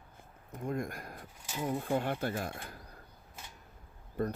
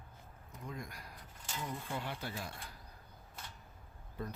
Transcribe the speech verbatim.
Look at, oh, look how hot that got.